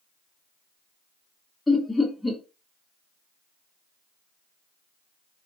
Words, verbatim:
(no speech)